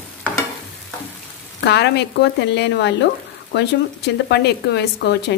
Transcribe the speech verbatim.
కారం ఎక్కువ తినలేని వాళ్ళు కొంచెం చింతపండు ఎక్కువ వేసుకోవచ్చు.